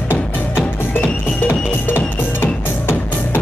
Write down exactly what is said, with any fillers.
(no speech)